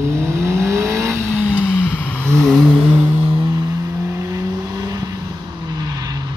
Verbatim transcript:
(no speech)